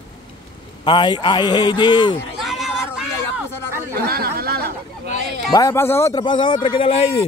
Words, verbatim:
Ay, ay, Heidi. Vaya, pasa otra, pasa otra, que dale a Heidi.